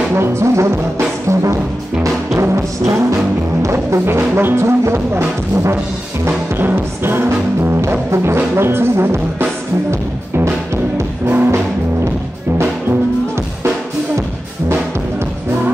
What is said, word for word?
flow to your left, keep on. When it's time, let the wind blow to your left, keep on. When it's time, let the wind blow to your left, keep on.